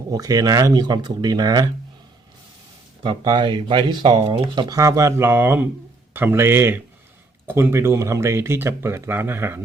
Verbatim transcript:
โอเคนะมีความสุขดีนะต่อไปใบที่สองสภาพแวดล้อมทำเลคุณไปดูมาทำเลที่จะเปิดร้านอาหาร